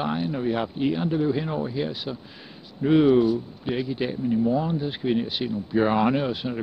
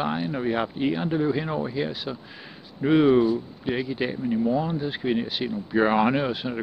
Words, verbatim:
vejen, og vi har haft egern, der løb henover her, så nu bliver ikke i dag, men i morgen, der skal vi ned og se nogle bjørne og sådan noget.